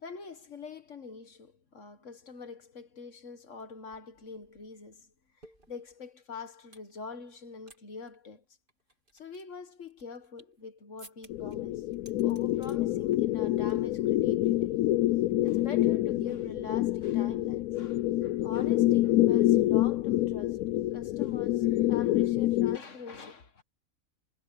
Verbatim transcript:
When we escalate an issue, uh, customer expectations automatically increases. They expect faster resolution and clear updates. So we must be careful with what we promise. Overpromising can uh, damage credibility. It's better to give realistic timelines. Honesty builds long-term trust. Customers appreciate transparency